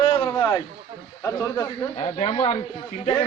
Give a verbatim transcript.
ভাই আর চলতেছে হ্যাঁ দেমো আর চিন্তা